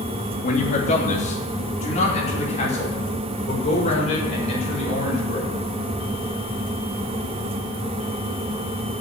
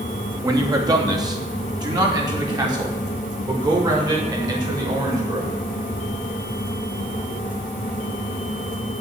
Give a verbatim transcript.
When you have done this, do not enter the castle, but go round it and enter the orange grove.